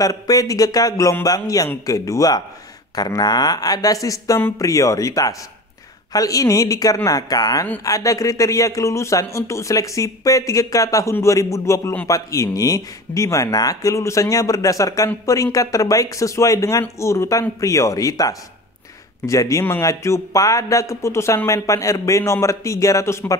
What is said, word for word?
daftar P tiga K gelombang yang kedua karena ada sistem prioritas. Hal ini dikarenakan ada kriteria kelulusan untuk seleksi P tiga K tahun dua ribu dua puluh empat ini, di mana kelulusannya berdasarkan peringkat terbaik sesuai dengan urutan prioritas. Jadi mengacu pada keputusan Menpan R B nomor tiga ratus empat